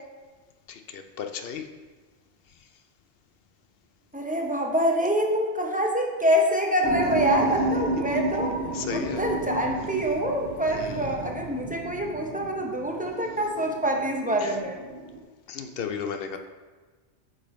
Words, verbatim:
ठीक है, परछाई। अरे बाबा रे, तुम कहाँ से कैसे कर रहे हो यार? मतलब मैं तो सही है, उत्तर जानती हूँ, पर अगर मुझे कोई ये पूछता मैं तो दूर दूर तक ना सोच पाती इस बारे में। तभी तो मैंने कहा